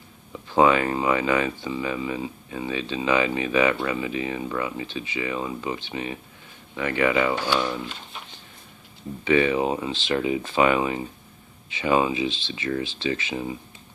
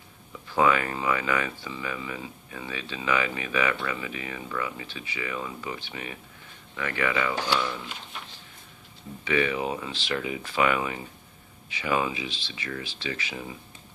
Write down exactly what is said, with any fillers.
applying my Ninth Amendment, and they denied me that remedy and brought me to jail and booked me. And I got out on bail and started filing challenges to jurisdiction.